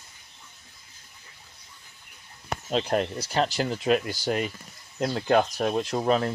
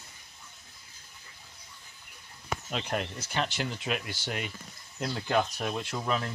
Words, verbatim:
Okay, it's catching the drip, you see, in the gutter, which will run in